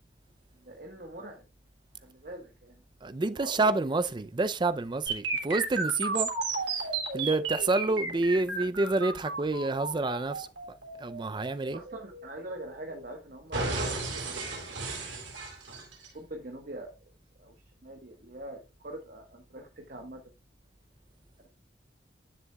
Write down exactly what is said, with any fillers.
لانه مرعب، خلي بالك يعني. دي ده الشعب المصري، ده الشعب المصري في وسط النسيبة اللي بتحصل له بي- بيقدر يضحك ويهزر على نفسه. ما هيعمل ايه؟ اصلا انا عايز اقول لك على حاجه، انت عارف ان هم القطب الجنوبي او الشمالي اللي هي قاره انتاركتيكا عامه